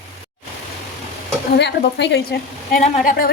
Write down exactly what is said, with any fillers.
હવે આપણે બફાઈ ગઈ છે એના માટે આપણે